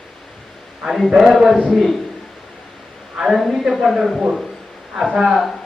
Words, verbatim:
आणि दरवर्षी आळंदी ते पंढरपूर असा